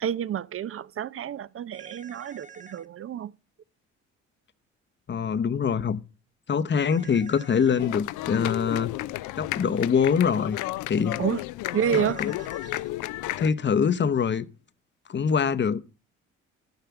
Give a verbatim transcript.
Ê, nhưng mà kiểu học sáu tháng là có thể nói được bình thường rồi đúng không? Ờ, đúng rồi, học sáu tháng thì có thể lên được ờ, cấp độ bốn rồi. Thì Ủa, ghê vậy? thi thử xong rồi cũng qua được.